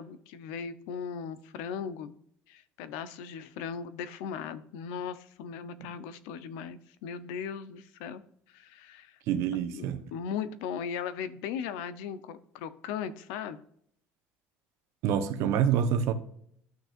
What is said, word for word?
que veio com frango, pedaços de frango defumado. Nossa, essa minha tava gostou demais. Meu Deus do céu. Que delícia. Muito bom. E ela veio bem geladinha, co- crocante, sabe? Nossa, o que eu mais gosto dessa